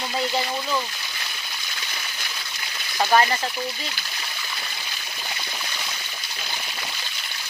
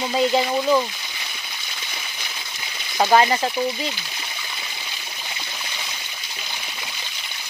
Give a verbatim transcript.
Mamahigan ulo. Tagana sa tubig.